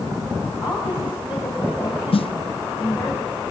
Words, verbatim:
All participants will be